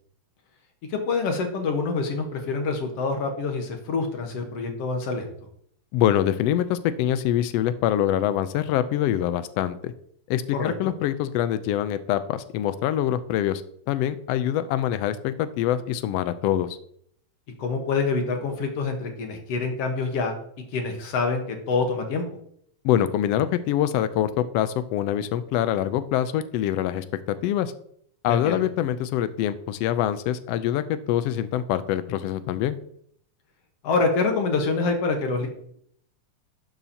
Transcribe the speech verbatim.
¿Y qué pueden hacer cuando algunos vecinos prefieren resultados rápidos y se frustran si el proyecto avanza lento? Bueno, definir metas pequeñas y visibles para lograr avances rápido ayuda bastante. Explicar que los Correcto. proyectos grandes llevan etapas y mostrar logros previos también ayuda a manejar expectativas y sumar a todos. ¿Y cómo pueden evitar conflictos entre quienes quieren cambios ya y quienes saben que todo toma tiempo? Bueno, combinar objetivos a corto plazo con una visión clara a largo plazo equilibra las expectativas. Hablar Entiendo. abiertamente sobre tiempos y avances ayuda a que todos se sientan parte del proceso también. Ahora, ¿qué recomendaciones hay para que los